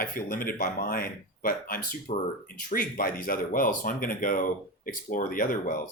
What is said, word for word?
I feel limited by mine, but I'm super intrigued by these other wells, so I'm going to go explore the other wells.